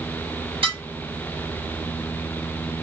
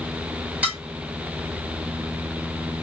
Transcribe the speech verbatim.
(no speech)